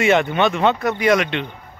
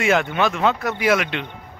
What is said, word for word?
धुआं धुआं कर दिया लड्डू।